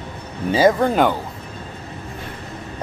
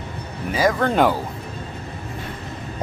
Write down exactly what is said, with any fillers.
Never know.